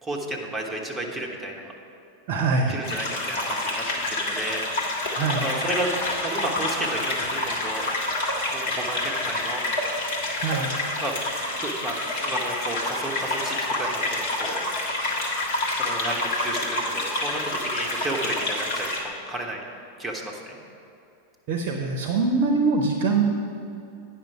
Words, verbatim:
高知県のバイトが一番生きるみたいな、はい。生きるんじゃないかみたいな感じになってきてるので、はい。まあ、それが、まあ、今高知県だけじゃなくて、今後、他の県とかにも、はい。まあ、ふまあ、今のこう過疎過疎地域とかにもこう、その波が普及してくるので、そうなった時に手遅れみたいになっちゃうかもかねない気がしますね。ですよね。そんなにもう時間